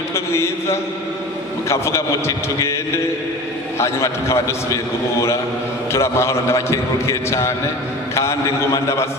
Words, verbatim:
umutwe mwiza mukavuga muti tugende hanyuma tukaba dusubiye guhura turi amahoro. Ndabakengurukiye cyane kandi nguma ndabasa